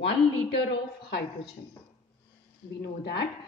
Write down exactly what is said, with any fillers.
one liter of hydrogen. We know that